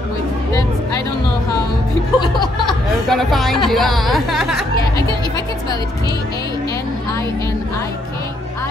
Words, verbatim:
Wait, that's, I don't know how people are gonna find you. Huh? Yeah, I can, if I can spell it, K A N I N I K I